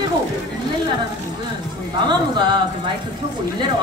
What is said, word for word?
그리고 일렐라라는 곡은 저희 마마무가 그 마이크 켜고 일레라